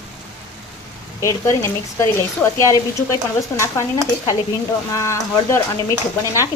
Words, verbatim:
Add કરીને mix કરી લઈશું. અત્યારે બીજું કંઈ પણ વસ્તુ નાખવાની નથી, ખાલી ભીંડોમાં હળદર અને મીઠું બંને નાખી